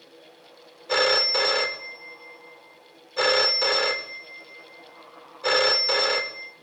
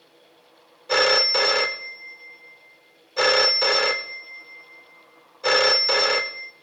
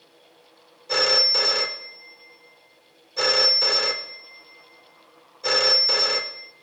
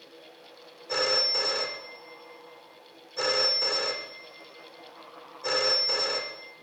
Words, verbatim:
(no speech)